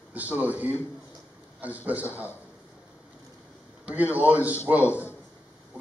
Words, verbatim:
the soul of him and his better half, bringing all his wealth